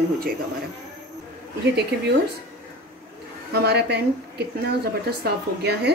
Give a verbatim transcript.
हो जाएगा हमारा। ये देखिए व्यूअर्स, हमारा पैन कितना ज़बरदस्त साफ़ हो गया है।